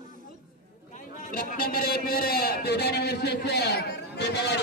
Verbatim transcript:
क्रमांक नंबर एक वर चौदा वर्षाचं